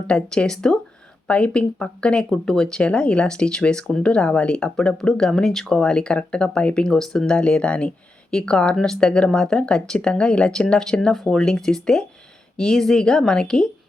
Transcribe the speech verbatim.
Touch చేస్తూ piping పక్కనే కుట్టు వచ్చేలా ఇలా స్టిచ్ వేసుకుంటూ రావాలి. అప్పుడప్పుడు గమనించుకోవాలి కరెక్ట్గా పైపింగ్ వస్తుందా లేదా అని. ఈ కార్నర్స్ దగ్గర మాత్రం ఖచ్చితంగా ఇలా చిన్న చిన్న ఫోల్డింగ్స్ ఇస్తే ఈజీగా మనకి